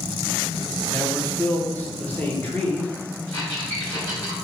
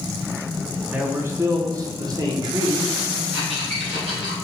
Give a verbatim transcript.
that were still the same tree.